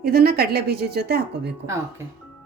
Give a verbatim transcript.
ಇದನ್ನ ಕಡಲೆ ಬೀಜದ ಜೊತೆ ಹಾಕೋಬೇಕು. ಓಕೆ.